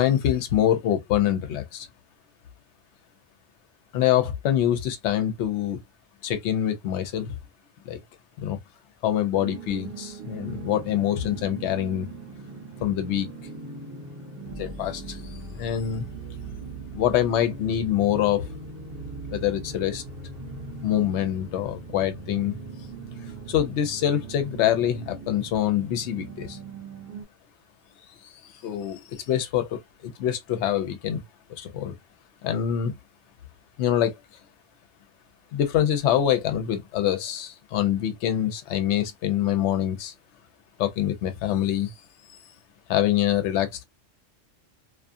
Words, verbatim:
mind feels more open and relaxed. And I often use this time to check in with myself, like you know how my body feels and what emotions I'm carrying from the week which I passed, and what I might need more of, whether it's rest, movement, or quiet thing. So this self check rarely happens on busy weekdays. So it's best for to it's best to have a weekend first of all, and you know like difference is how I connect with others. On weekends, I may spend my mornings talking with my family, having a relaxed